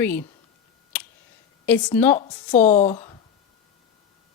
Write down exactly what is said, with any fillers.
It's not for